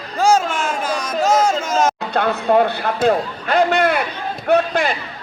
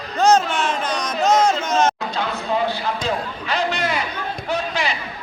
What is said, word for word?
chance পাওয়ার সাথেও হ্যাঁ man good man